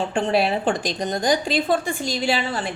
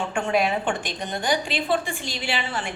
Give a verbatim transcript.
നോട്ടും കൂടെയാണ് കൊടുത്തിരിക്കുന്നത്. Three fourth സ്ലീവിലാണ് വന്നിരിക്കുന്നത്.